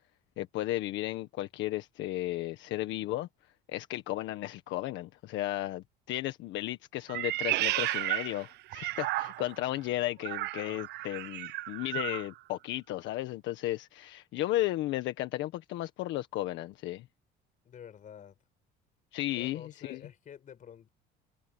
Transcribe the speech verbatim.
eh, puede vivir en cualquier este ser vivo, es que el Covenant es el Covenant. O sea, tienes elites que son de tres metros y medio contra un Jedi que, que te mide poquito, ¿sabes? Entonces, yo me, me decantaría un poquito más por los Covenant, sí. De verdad. Pero Sí, no sé, sí. es que de pronto